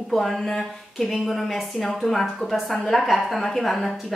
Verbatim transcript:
coupon che vengono messi in automatico passando la carta ma che vanno attivati